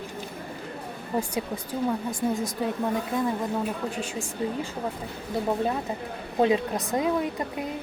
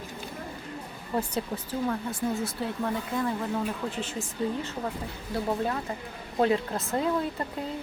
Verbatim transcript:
Ось ці костюми, знизу стоять манекени, видно, вони хочуть щось вивішувати, додати. Колір красивий такий.